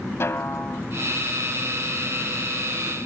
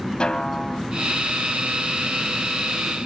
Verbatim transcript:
(no speech)